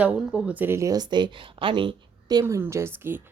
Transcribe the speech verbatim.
जाऊन पोहोचलेली असते आणि ते म्हणजेच की